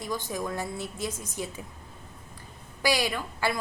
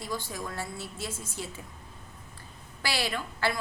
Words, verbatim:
según la N I P diecisiete, pero al